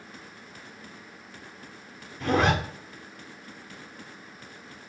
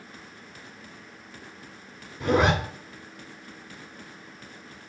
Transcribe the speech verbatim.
(no speech)